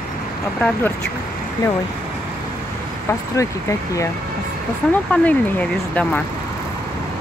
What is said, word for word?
Лабрадорчик клевый. Постройки какие. В основном панельные я вижу дома.